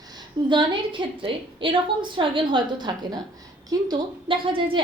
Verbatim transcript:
গানের ক্ষেত্রে এরকম স্ট্রাগল হয়তো থাকে না, কিন্তু দেখা যায় যে